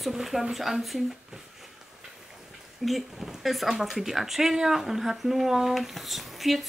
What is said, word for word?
Suppe, glaube ich, anziehen. Die ist aber für die Arcelia und hat nur vierzig